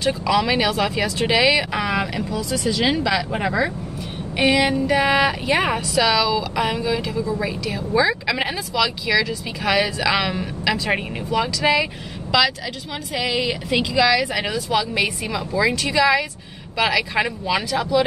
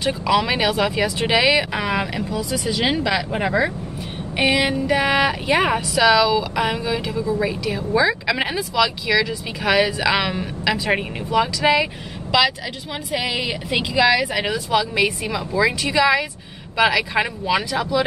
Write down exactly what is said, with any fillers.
Took all my nails off yesterday, um, impulse decision, but whatever. And uh, yeah, so I'm going to have a great day at work. I'm gonna end this vlog here just because um, I'm starting a new vlog today. But I just want to say thank you guys. I know this vlog may seem boring to you guys, but I kind of wanted to upload